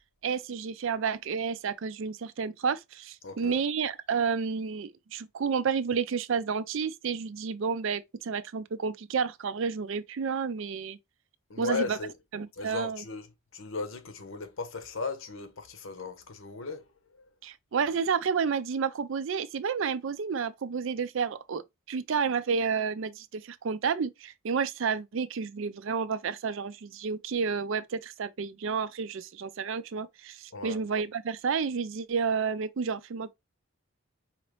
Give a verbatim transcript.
S, j'ai fait un bac E S à cause d'une certaine prof. Okay. Mais euh, du coup, mon père, il voulait que je fasse dentiste. Et je lui dis, bon, ben écoute, ça va être un peu compliqué. Alors qu'en vrai, j'aurais pu, hein, mais bon, ça s'est Ouais, pas c'est. passé comme Mais genre, ça. tu, tu lui as dit que tu voulais pas faire ça, tu es parti faire genre ce que tu voulais. Ouais, c'est ça. Après, ouais, il m'a dit, il m'a proposé, c'est pas, il m'a imposé, il m'a proposé de faire, oh, plus tard, il m'a fait, euh, il m'a dit de faire comptable. Mais moi, je savais que je voulais vraiment pas faire ça. Genre, je lui dis, ok, euh, ouais, peut-être ça paye bien. Après, je sais- j'en sais rien, tu vois. Mais je Ouais. me voyais pas faire ça. Et je lui dis, euh, mais écoute, genre, fais-moi